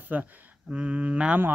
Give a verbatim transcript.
ma'am